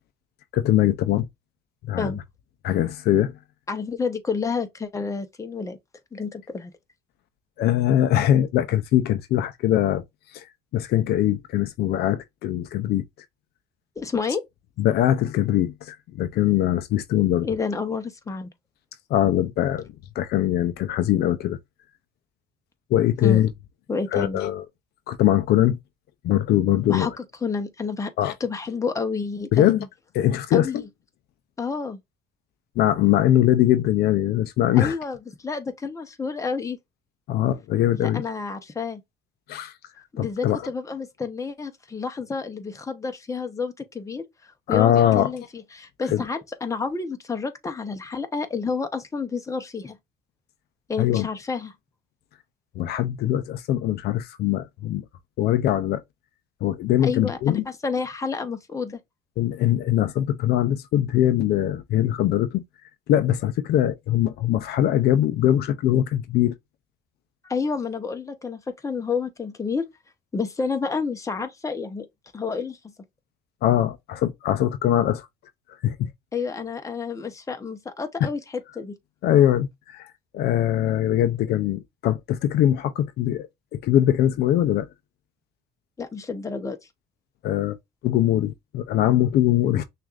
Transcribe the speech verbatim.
كابتن ماجد طبعا، اه، ده حاجة أساسية. على فكرة دي كلها كراتين ولاد اللي انت بتقولها دي. آه لا، كان في كان في واحد كده بس كان كئيب، كان اسمه بقعة الكبريت. اسمه ايه؟ بقعة الكبريت ده كان على سبيستون ايه برضه. ده؟ انا اول مرة اسمع عنه. اه ده, ده ده كان يعني كان حزين قوي كده. وايه امم تاني؟ وايه تاني؟ آه كنت طبعا كونان، برضو برضو لا. محقق كونان، انا بح- اه كنت بحبه قوي قوي بجد، انت شفتيه اصلا؟ قوي. اه. مع مع انه ولادي جدا يعني، مش معنى. ايوه بس لا، ده كان مشهور قوي. اه ده جامد لا قوي. انا عارفاه. طب بالذات كنت طبعا. ببقى مستنية في اللحظة اللي بيخدر فيها الضابط الكبير ويقعد اه يتكلم فيها. بس عارف، انا عمري ما اتفرجت على الحلقة اللي هو اصلا بيصغر فيها، يعني مش ايوه، عارفاها. ولحد دلوقتي اصلا انا مش عارف هم هم هو رجع ولا لا. هو دايما كان ايوه انا بيقول حاسة ان هي حلقة مفقودة. ان ان ان عصابه القناع الاسود هي اللي هي اللي خدرته. لا بس على فكره هم هم في حلقه جابوا جابوا شكله هو كان كبير. ايوه، ما انا بقول لك انا فاكرة ان هو كان كبير، بس انا بقى مش عارفة يعني هو ايه اللي حصل. اه عصابه عصابه القناع الاسود. ايوه انا انا مش فا... مسقطة قوي الحتة دي. ايوه. آه بجد كان. طب تفتكري المحقق اللي- الكبير ده كان اسمه ايه ولا لا؟ لا مش للدرجة دي. آه توجو موري. انا عمو توجو موري.